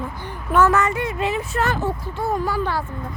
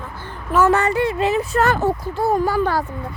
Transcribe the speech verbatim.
Normalde benim şu an okulda olmam lazımdı.